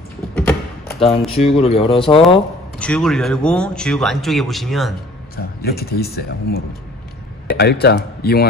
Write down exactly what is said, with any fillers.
일단 주유구를 열어서 주유구를 열고 주유구 안쪽에 보시면 자 이렇게 돼 있어요. 홈으로 알짜 이용한